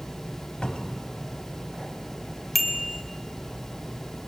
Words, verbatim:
(no speech)